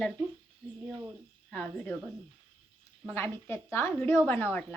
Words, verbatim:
तर तू व्हिडिओ हा व्हिडिओ बनवू. मग आम्ही त्याचा व्हिडिओ बनवा वाटला.